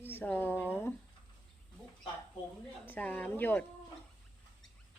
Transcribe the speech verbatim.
สองสามหยด